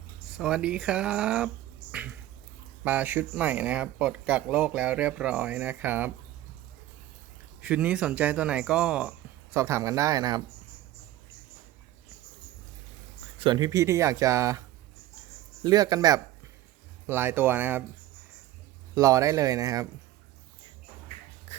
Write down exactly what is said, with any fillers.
สวัสดีครับปลาชุดใหม่นะครับปลดกักโรคแล้วเรียบร้อยนะครับชุดนี้สนใจตัวไหนก็สอบถามกันได้นะครับส่วนพี่ๆที่อยากจะเลือกกันแบบลายตัวนะครับรอได้เลยนะครับ